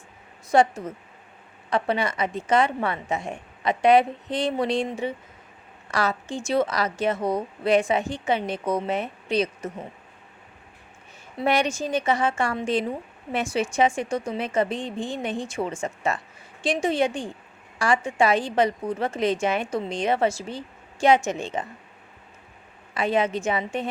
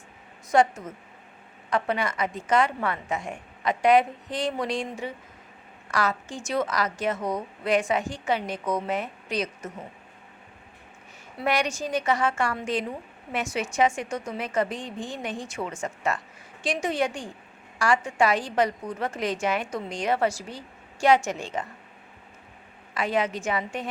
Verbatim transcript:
स्वत्व अपना अधिकार मानता है। अतएव हे मुनीन्द्र, आपकी जो आज्ञा हो वैसा ही करने को मैं प्रयुक्त हूँ। मैं ऋषि ने कहा, कामधेनु, मैं स्वेच्छा से तो तुम्हें कभी भी नहीं छोड़ सकता, किंतु यदि आतताई बलपूर्वक ले जाएं तो मेरा वश भी क्या चलेगा। आइए आगे जानते हैं।